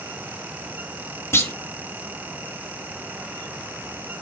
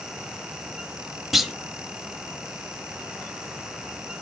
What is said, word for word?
(no speech)